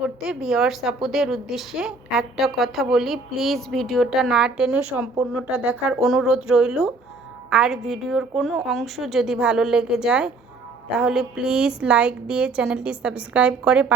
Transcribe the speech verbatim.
করতে ভিউয়ার্স আপুদের উদ্দেশ্যে একটা কথা বলি, প্লিজ ভিডিওটা না টেনে সম্পূর্ণটা দেখার অনুরোধ রইল। আর ভিডিওর কোনো অংশ যদি ভালো লেগে যায় তাহলে প্লিজ লাইক দিয়ে চ্যানেলটি সাবস্ক্রাইব করে